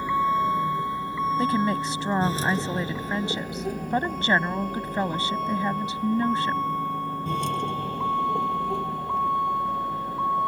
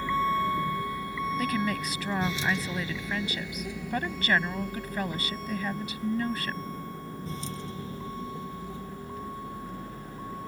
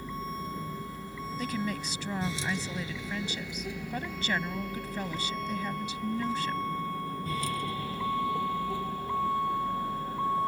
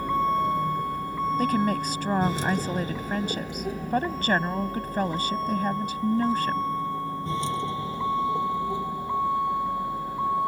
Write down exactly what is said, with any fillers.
They can make strong, isolated friendships, but of general good fellowship they haven't a notion.